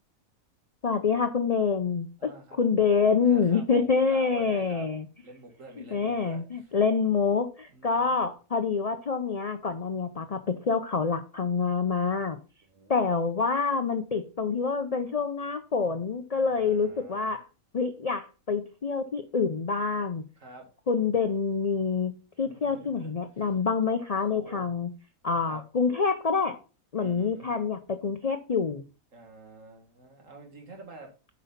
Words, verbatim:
สวัสดีค่ะคุณเบนเอ้ยอ่าครับคุณเบน อ่าครับครับว่าไงครับ เล่นมุกด้วยมี แหมเล่นมุกด้วยเล่นมุกก็อืมพอดีว่าช่วงเนี้ยก่อนหน้าเนี้ยตากอะไปเที่ยวเขาหลักพังงามาแต่ว่ามันติดตรงที่ว่ามันเป็นช่วงหน้าฝนก็เลยอ่รู้สึกว่าาเฮ้ยอยากไปเที่ยวที่อื่นบ้างครับคุณเบนมีที่อืเที่ยวที่ไหนแนะมนำบ้างไหมคะในโอ้ทางอ่าครับกรุงเทพก็ได้เหมืออืนมีแผนอยากมไปกรุงเทพอยู่ อ่าเอาจริงๆถ้าจะมา